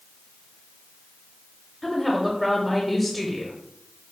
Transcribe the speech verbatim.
Come and have a look around my new studio.